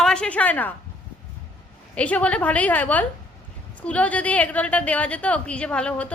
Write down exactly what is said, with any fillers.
খাওয়া শেষ হয় না, এইসব হলে ভালোই হয় বল। স্কুলেও যদি এগরোলটা দেওয়া যেত কি যে ভালো হতো।